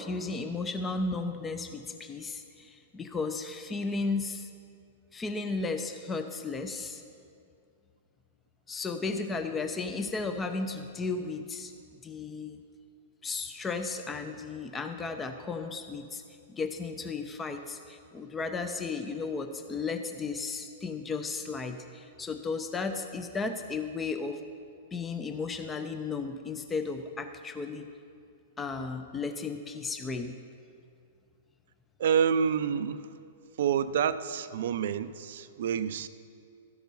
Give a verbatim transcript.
confusing emotional numbness with peace because feelings feeling less hurts less. So basically, we are saying instead of having to deal with the stress and the anger that comes with getting into a fight, we would rather say, you know what, let this thing just slide. So does that is that a way of being emotionally numb instead of actually uh, letting peace reign? Um, for that moment where you